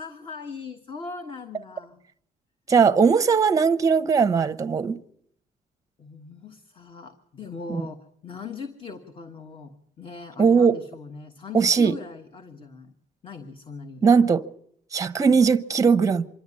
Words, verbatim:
はい、そうなんだ。じゃあ、重さは何キログラムあると思う？重さ、でうん、も何十キロとかのね、あれなんでおお、しょうね。30キ惜しい。ロぐらいあるんじゃない？ないそんなに。なんと、ひゃくにじゅうキログラム。